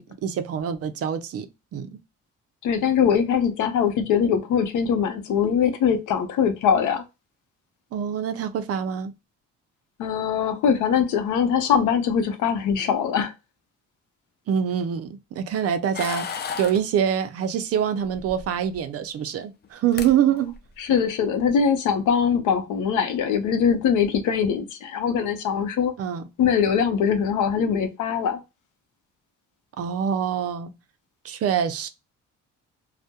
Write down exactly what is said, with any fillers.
一些朋友的交集。嗯，对，但是我一开始加他，我是觉得有朋友圈就满足了，因为特别长得特别漂亮。哦，那他会发吗？嗯、呃，会发，但只好像他上班之后就发的很少了。嗯嗯嗯，那看来大家有一些还是希望他们多发一点的，是不是？是的，是的，他之前想当网红来着，也不是就是自媒体赚一点钱，然后可能小红书嗯，后面流量不是很好，他就没发了。哦，确实。